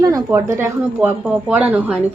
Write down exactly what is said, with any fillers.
না পর্দাটা এখনো পরানো হয়নি,